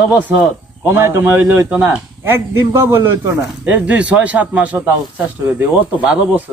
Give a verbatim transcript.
বছর কমাই টমাই হইলে হইতো না, একদিন কম হইলে হইতো না, এই দুই ছয় সাত মাসও তাও চেষ্টা করে দিই। ও তো বারো বছর